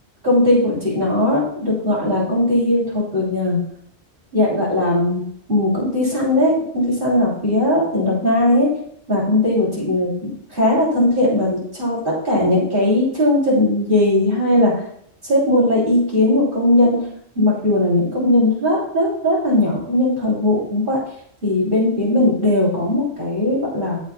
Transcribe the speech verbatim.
Công ty của chị nó được gọi là công ty thuộc dạng gọi là công ty xanh đấy, công ty xanh ở phía tỉnh Đồng Nai ấy. Và công ty của chị khá là thân thiện và cho tất cả những cái chương trình gì hay là sếp muốn lấy ý kiến của công nhân, mặc dù là những công nhân rất rất rất là nhỏ, công nhân thời vụ cũng vậy, thì bên phía mình đều có một cái gọi là